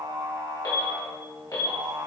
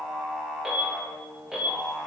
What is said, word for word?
(no speech)